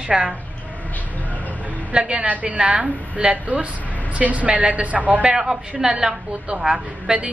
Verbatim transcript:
siya. Lagyan natin ng lettuce. Since may lettuce ako. Pero optional lang po to ha. Pwede